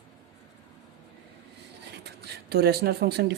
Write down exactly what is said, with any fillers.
तो rational function